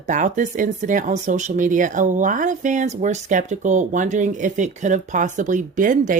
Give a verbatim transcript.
about this incident on social media, a lot of fans were skeptical, wondering if it could have possibly been David